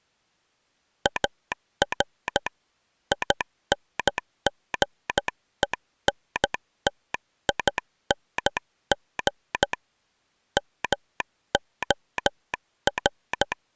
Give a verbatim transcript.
(no speech)